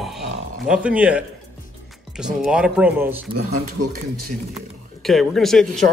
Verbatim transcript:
Oh. Nothing yet. Just a lot of promos. The hunt will continue. Okay, we're going to save the chart.